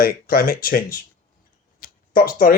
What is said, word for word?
by climate change. Top story